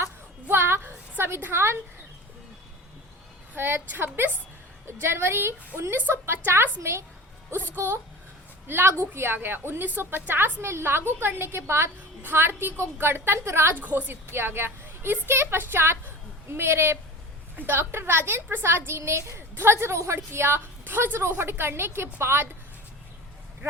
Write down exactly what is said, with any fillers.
व संविधान छब्बीस जनवरी उन्नीस सौ पचास में उसको लागू किया गया। उन्नीस सौ पचास में लागू करने के बाद भारतीय को गणतंत्र राज्य घोषित किया गया। इसके पश्चात मेरे डॉक्टर राजेंद्र प्रसाद जी ने ध्वजारोहण किया। ध्वजारोहण करने के बाद